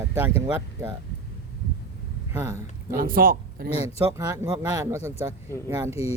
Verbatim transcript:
ต่างจังหวัดก็หางานซอกแม่นซอกหางอกงานว่าซั่นซะงานที่